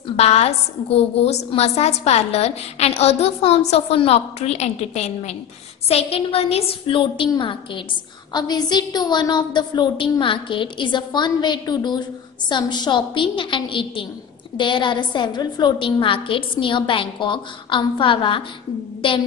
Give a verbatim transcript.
bars, go-go's, massage parlor and other forms of a nocturnal entertainment. Second one is floating markets. A visit to one of the floating market is a fun way to do some shopping and eating. There are several floating markets near Bangkok, Amphoe,